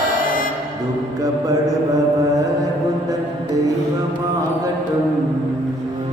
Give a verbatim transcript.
துக்கப்படுபவர் உந்தன் தெய்வமாகட்டும்.